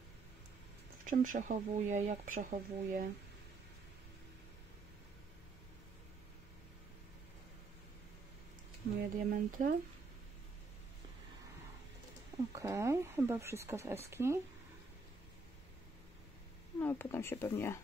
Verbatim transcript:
w czym przechowuję, jak przechowuję. Moje diamenty. Ok, chyba wszystko z eski. No i potem się pewnie